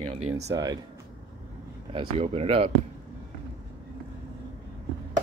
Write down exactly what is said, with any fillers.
on the inside. As you open it up,